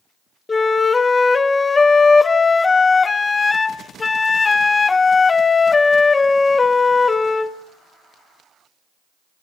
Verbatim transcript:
(no speech)